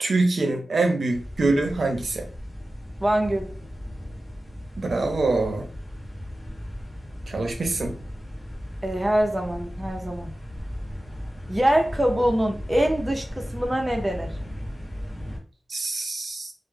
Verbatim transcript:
Türkiye'nin en büyük gölü hangisi? Van Gölü. Bravo. Çalışmışsın. E, her zaman, her zaman. Yer kabuğunun en dış kısmına ne denir?